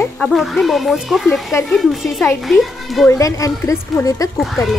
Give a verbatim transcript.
अब हम अपने मोमोज को फ्लिप करके दूसरी साइड भी गोल्डन एंड क्रिस्प होने तक कुक कर लेंगे।